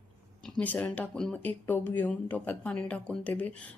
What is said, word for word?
मिश्रण टाकून मग एक टोप घेऊन टोपात पाणी टाकून ते बे